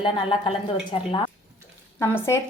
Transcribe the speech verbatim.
எல்லாம் நல்லா கலந்து வச்சிடலாம். நம்ம சேர்த்து